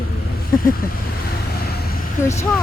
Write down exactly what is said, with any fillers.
คือชอบ